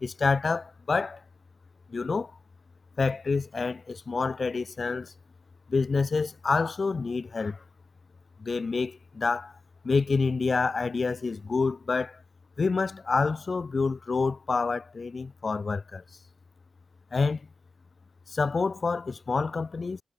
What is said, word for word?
startup, but you know, factories and small traditions businesses also need help. They make the make in India ideas is good, but we must also build road power training for workers and support for small companies.